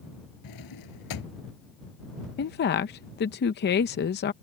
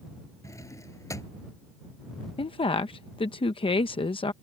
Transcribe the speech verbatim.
In fact, the two cases are